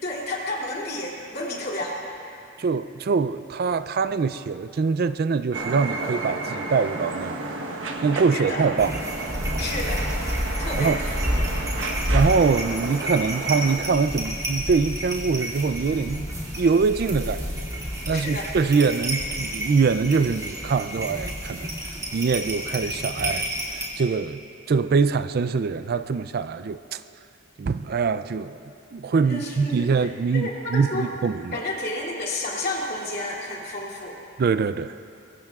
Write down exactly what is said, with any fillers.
对他他文笔文笔特别好。就就他他那个写的真这真的就是让你可以把自己带入到那个那故事也太棒了。是的，特然后别。然后你可能他你看完整这一篇故事之后，你有点意犹未尽的感觉，但是是的，确实也能也能就是你看完之后，哎，可能你也就开始想，哎，这个这个悲惨身世的人，他这么下来就就哎呀就会而且底下你你他说你共鸣的。反正给人那个想象空间很丰富。对对对。